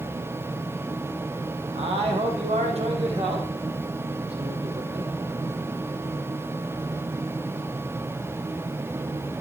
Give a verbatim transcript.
I hope you are enjoying good health.